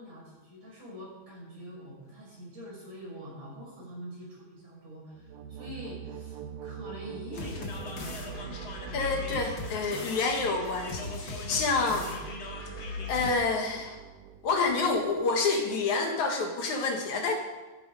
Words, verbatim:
聊几句，但是我感觉我不太行，就是所以我老公和他们接触比较多，所以可能也呃对呃语言也有关系，像呃我感觉我我是语言倒是不是问题，但